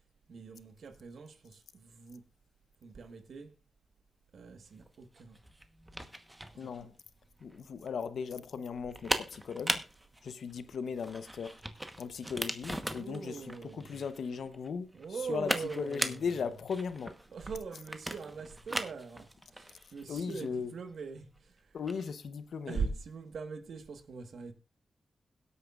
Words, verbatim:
Mais dans mon cas présent, je pense que vous, vous me permettez, euh, ça n'a aucun... Non. Vous, alors déjà, premièrement, je n'ai pas psychologue. Je suis diplômé d'un master en psychologie et donc je suis beaucoup plus intelligent que vous oh. sur la psychologie. Déjà, premièrement. Oh, monsieur, un master. Monsieur oui, je... diplômé. Oui, je suis diplômé. Si vous me permettez, je pense qu'on va s'arrêter